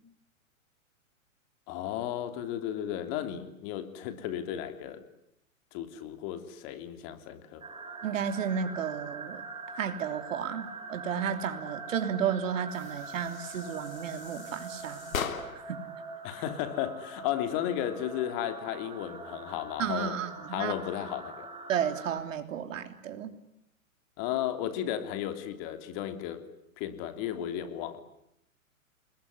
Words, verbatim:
哦，对对对对对，那你你有特特别对哪个主厨或谁印象深刻？应该是那个爱德华，我觉得他长得，就是很多人说他长得很像《狮子王》里面的木法沙。哦，你说那个就是他他英文很好，然后韩文不太好那个。对，从美国来的。呃，我记得很有趣的其中一个片段，因为我有点忘了，